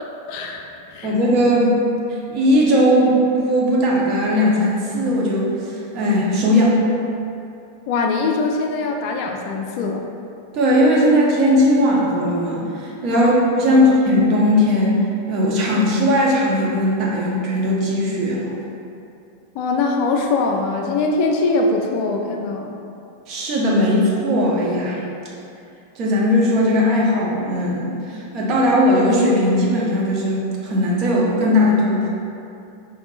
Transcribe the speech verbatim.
我这个一周不不打个两三次，我就哎手痒。哇，你一周现在要打两三次了。对，因为现在天气暖和了嘛，然后不像之前冬天，呃，我场室外场也不能打，因为全都积雪了。哇，那好爽啊！今天天气也不错，我看到。是的，没错。哎呀，就咱们就说这个爱好，嗯，呃，到达我这个水平，基本上就是很难再有更大的突破。